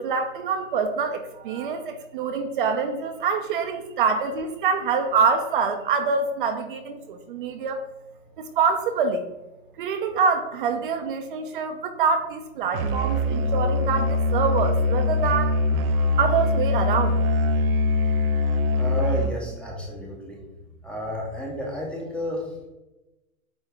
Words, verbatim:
Reflecting on personal experience, exploring challenges, and sharing strategies can help ourselves, others navigating social media responsibly, creating a healthier relationship with that these platforms, ensuring that they serve us rather than others way around. Uh, yes, absolutely. Uh, and I think uh,